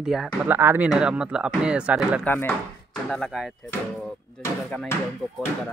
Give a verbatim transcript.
दिया है, मतलब आदमी ने मतलब अपने सारे लड़का में चंदा लगाए थे, तो जो जो लड़का नहीं थे उनको कॉल करा।